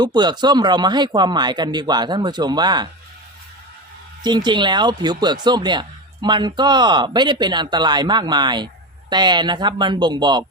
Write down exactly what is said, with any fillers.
ดูเปลือกส้มเรามาให้ความหมายกันดีกว่าท่านผู้ชมว่าจริงๆแล้วผิวเปลือกส้มเนี่ยมันก็ไม่ได้เป็นอันตรายมากมายแต่นะครับมันบ่งบอก